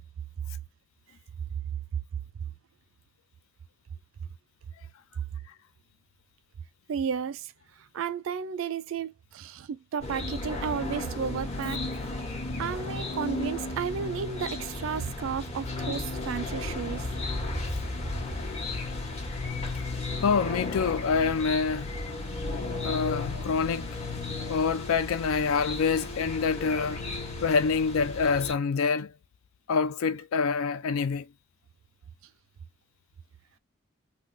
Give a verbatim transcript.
Yes, and then there is a, the packaging I always overpack. Am I convinced I will need the extra scarf of those fancy shoes? Oh, me too. I am a, uh chronic overpack and I always end that uh, wearing that uh, some their outfit uh, anyway.